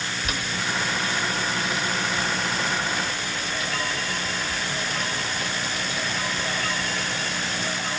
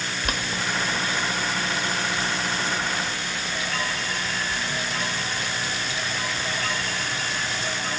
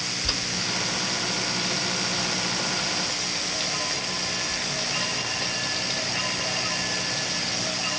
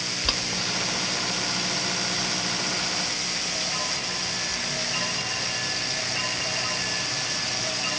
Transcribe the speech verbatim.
(no speech)